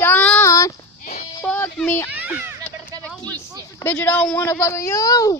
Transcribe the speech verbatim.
Don, fuck me. Bitch, I don't wanna fuck with you.